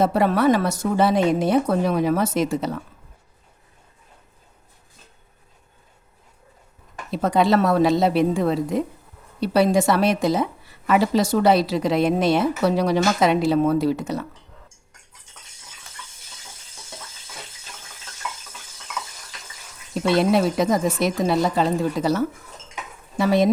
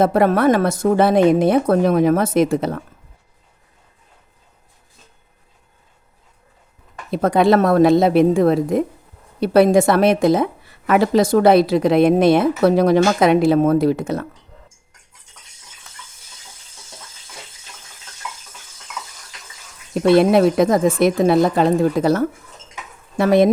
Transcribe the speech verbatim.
அப்புறமா நம்ம சூடான எண்ணெயை கொஞ்சம் கொஞ்சமாக சேர்த்துக்கலாம். இப்போ கடலை மாவு நல்லா வெந்து வருது. இப்போ இந்த சமயத்தில் அடுப்பில் சூடாகிட்டு இருக்கிற எண்ணெயை கொஞ்சம் கொஞ்சமாக கரண்டியில் மோந்து விட்டுக்கலாம். இப்போ எண்ணெய் விட்டது அதை சேர்த்து நல்லா கலந்து விட்டுக்கலாம். நம்ம எண்ணெய்